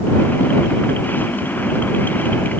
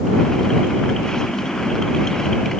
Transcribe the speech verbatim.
(no speech)